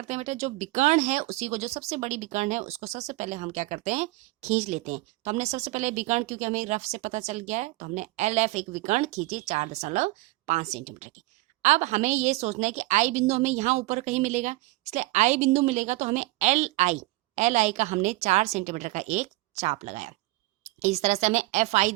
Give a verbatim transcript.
करते हैं बेटा, जो विकर्ण है उसी को, जो सबसे बड़ी विकर्ण है उसको सबसे पहले हम क्या करते हैं, खींच लेते हैं। तो हमने सबसे पहले विकर्ण, क्योंकि हमें रफ से पता चल गया है, तो हमने एल एफ एक विकर्ण खींची चार दशमलव पाँच सेंटीमीटर की। अब हमें ये सोचना है कि आई बिंदु हमें यहाँ ऊपर कहीं मिलेगा, इसलिए आई बिंदु मिलेगा तो हमें एल आई एल आई का हमने चार सेंटीमीटर का एक चाप लगाया। इस तरह से हमें एफ आई